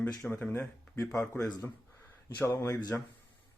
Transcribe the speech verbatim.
yirmi beş kilometre bir parkur yazdım. İnşallah ona gideceğim.